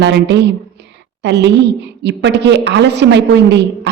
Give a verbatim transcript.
అన్నారంటే, తల్లి ఇప్పటికే ఆలస్యమైపోయింది